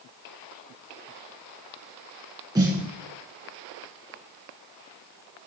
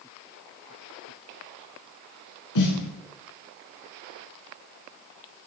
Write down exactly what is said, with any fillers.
(no speech)